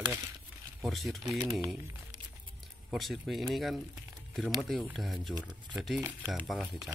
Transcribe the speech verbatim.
Lihat for sirkuit ini, for sirkuit ini kan diremet ya udah hancur, jadi gampang lah dicari.